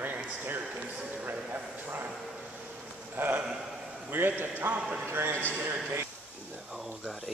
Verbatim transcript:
Grand Staircase is right up front. Um, we're at the top of the Grand Staircase. Oh, God.